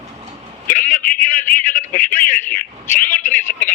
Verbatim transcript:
ब्रह्म के बिना जीव जगत कुछ नहीं है, इसमें सामर्थ्य नहीं, सब